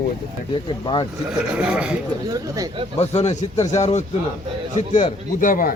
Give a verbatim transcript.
બસો ને સિત્તેર ચાર વસ્તુ સિત્તેર બુધામાં